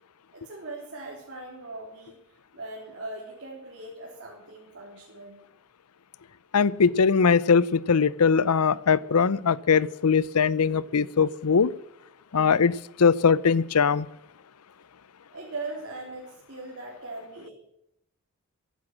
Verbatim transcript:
It's a very satisfying hobby when uh, you can create a something functional. I'm picturing myself with a little uh, apron, uh, carefully sanding a piece of wood. Uh, it's a certain charm. It does, and a skill that can be